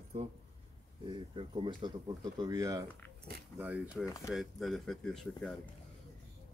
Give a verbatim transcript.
e per come è stato portato via dai suoi effetti, dagli effetti dei suoi carichi.